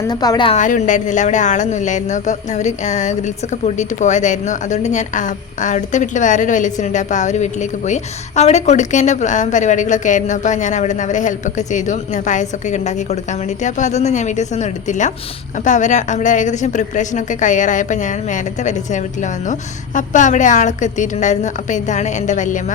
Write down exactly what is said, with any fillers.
അന്നപ്പോൾ അവിടെ ആരും ഉണ്ടായിരുന്നില്ല, അവിടെ ആളൊന്നും ഇല്ലായിരുന്നു. അപ്പം അവർ ഗ്രിൽസൊക്കെ പൂട്ടിയിട്ട് പോയതായിരുന്നു. അതുകൊണ്ട് ഞാൻ അടുത്ത വീട്ടിൽ വേറൊരു വലിയച്ഛനുണ്ട്, അപ്പോൾ ആ ഒരു വീട്ടിലേക്ക് പോയി അവിടെ കൊടുക്കേണ്ട പരിപാടികളൊക്കെ ആയിരുന്നു. അപ്പോൾ ഞാൻ അവിടെ നിന്ന് അവരെ ഹെൽപ്പൊക്കെ ചെയ്തു, പായസമൊക്കെ ഉണ്ടാക്കി കൊടുക്കാൻ വേണ്ടിയിട്ട്. അപ്പോൾ അതൊന്നും ഞാൻ വീഡിയോസ് ഒന്നും എടുത്തില്ല. അപ്പോൾ അവർ അവിടെ ഏകദേശം പ്രിപ്പറേഷനൊക്കെ കയ്യാറായപ്പോൾ ഞാൻ മേലത്തെ വലിയച്ഛൻ്റെ വീട്ടിൽ വന്നു. അപ്പോൾ അവിടെ ആളൊക്കെ എത്തിയിട്ടുണ്ടായിരുന്നു. അപ്പോൾ ഇതാണ് എൻ്റെ വല്യമ്മ.